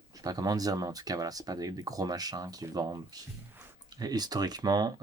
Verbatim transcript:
Je sais pas comment dire, mais en tout cas, voilà, c'est pas des, des gros machins qui vendent. Qui... Et historiquement,